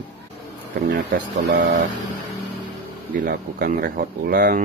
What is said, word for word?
Ternyata setelah dilakukan rehot ulang,